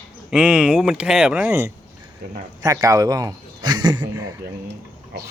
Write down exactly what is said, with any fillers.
อืมอู้มันแคบนะถ้าเก่าไปเปล่า